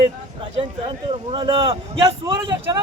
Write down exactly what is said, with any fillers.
राजन चरणकर म्हणाला या सुवर्ण क्षणा